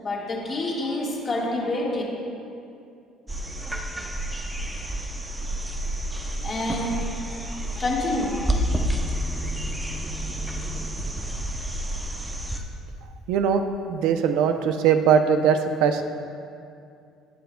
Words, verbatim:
But the key is cultivating. And continue. You know, there's a lot to say, but that's fascinating.